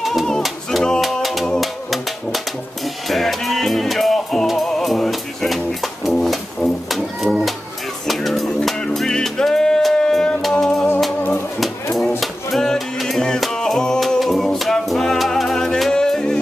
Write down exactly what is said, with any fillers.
close the door. Then in your heart is aching. If you could read them all, many the hopes I find.